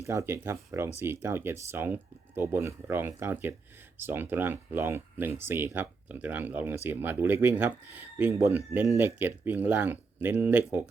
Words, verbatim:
เก้าเจ็ดครับรองสี่เก้าเจ็ดสองตัวบนรองเก้าเจ็ดสองตัวล่างรองหนึ่งสี่ครับสองตัวล่างรองหนึ่งสี่มาดูเลขวิ่งครับวิ่งบนเน้นเลขเจ็ดวิ่งล่างเน้นเลขหก